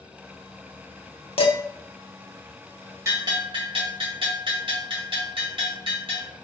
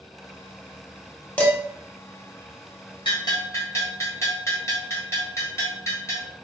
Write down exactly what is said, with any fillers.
(no speech)